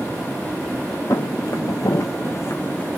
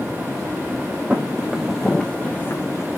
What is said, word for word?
(no speech)